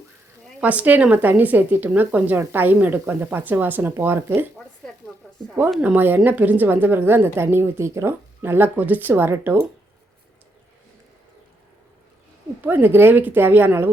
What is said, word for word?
ஃபஸ்ட்டே நம்ம தண்ணி சேர்த்திட்டோம்னா கொஞ்சம் டைம் எடுக்கும் அந்த பச்சை வாசனை போகிறக்கு. இப்போது நம்ம எண்ணெய் பிரிஞ்சு வந்த பிறகு தான் அந்த தண்ணி ஊற்றிக்கிறோம். நல்லா கொதித்து வரட்டும். இப்போது இந்த கிரேவிக்கு தேவையான அளவு